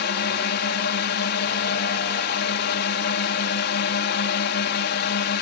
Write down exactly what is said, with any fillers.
(no speech)